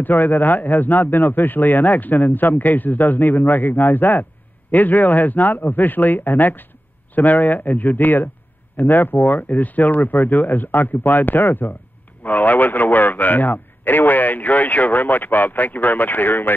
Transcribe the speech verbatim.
territory that ha has not been officially annexed, and in some cases doesn't even recognize that. Israel has not officially annexed Samaria and Judea, and therefore it is still referred to as occupied territory. Well, I wasn't aware of that. Yeah. Anyway, I enjoyed your show very much, Bob. Thank you very much for hearing my